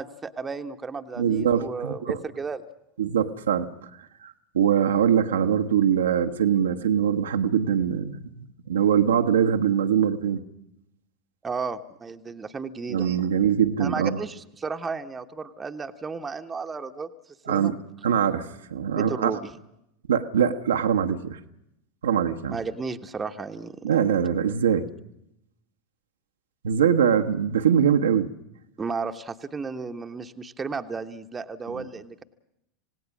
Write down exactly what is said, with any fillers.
السقا باين وكريم عبد العزيز بالظبط وياسر جلال. بالظبط فعلا. وهقول لك على برضو الفيلم فيلم برضو بحبه جدا، اللي هو البعض لا يذهب للمأذون مرتين. اه ما هي دي الافلام الجديده يعني. نعم، جميل جدا. انا ما اه عجبنيش بصراحه، يعني يعتبر اقل افلامه مع انه اعلى ايرادات في السينما. انا انا عارف بيت أنا الروبي عارف. لا لا لا، حرام عليك يا اخي، حرام عليك يا ما عم. عجبنيش بصراحه يعني. لا لا لا لا، ازاي ازاي ده ده فيلم جامد قوي. ما اعرفش، حسيت ان مش مش كريم عبد العزيز، لا ده هو اللي اللي كان